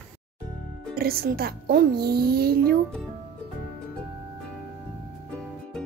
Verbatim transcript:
acrescentar o milho,